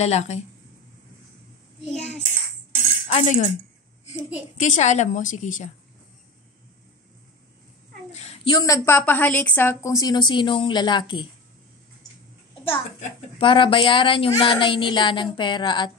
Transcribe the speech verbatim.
Lalaki? Yes. Ano yun? Kisha, alam mo si Kisha? Ano? Yung nagpapahalik sa kung sino-sinong lalaki. Ito. Para bayaran yung nanay nila ng pera at